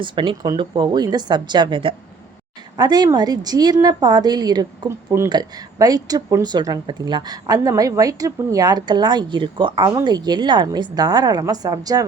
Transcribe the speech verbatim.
Use பண்ணி கொண்டு போவோம் இந்த சப்ஜா விதை. அதே மாதிரி ஜீரண பாதையில் இருக்கும் புண்கள், வயிற்று புண் சொல்கிறாங்க பார்த்தீங்களா, அந்த மாதிரி வயிற்று புண் யாருக்கெல்லாம் இருக்கோ அவங்க எல்லாருமே தாராளமாக சப்ஜா